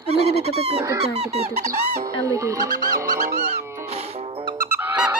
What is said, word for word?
I'm gonna go back to the alligator.